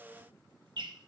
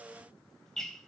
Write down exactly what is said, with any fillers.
(no speech)